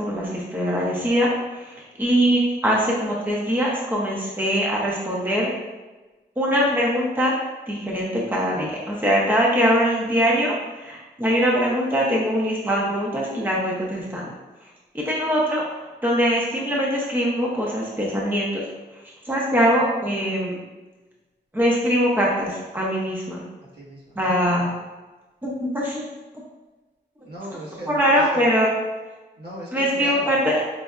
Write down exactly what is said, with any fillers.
por las que estoy agradecida. Y hace como tres días comencé a responder una pregunta diferente cada día. O sea, cada que abro el diario hay una pregunta, tengo un listado de preguntas y las voy contestando. Y tengo otro donde simplemente escribo cosas, pensamientos. ¿Sabes qué hago? Eh, me escribo cartas a mí misma. A ti mismo. Ah, No, es que, es raro, que, pero no, es me que escribo claro. cartas